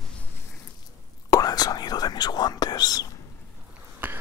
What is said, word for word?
con el sonido de mis guantes.